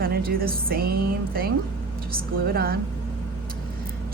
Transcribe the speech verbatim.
Gonna do the same thing, just glue it on.